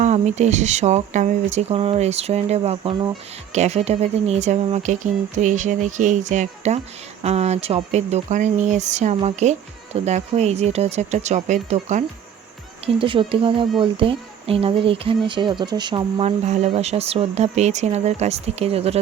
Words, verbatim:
আমি তো এসে শকড, আমি ভেবেছি কোনো রেস্টুরেন্টে বা কোনো ক্যাফে ট্যাফেতে নিয়ে যাবে আমাকে, কিন্তু এসে দেখি এই যে একটা চপের দোকানে নিয়ে এসছে আমাকে। তো দেখো এই যে এটা হচ্ছে একটা চপের দোকান। কিন্তু সত্যি কথা বলতে এনাদের এখানে এসে যতটা সম্মান, ভালোবাসা, শ্রদ্ধা পেয়েছে এনাদের কাছ থেকে, যতটা